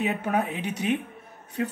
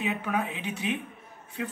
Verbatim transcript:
eight eighty-three,